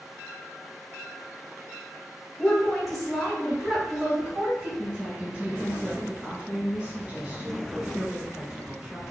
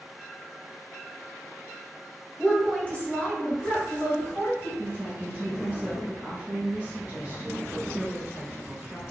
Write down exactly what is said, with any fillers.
We're going to slide the fruit below the core. You can tap into your input with offering your suggestions. It's your respectable try.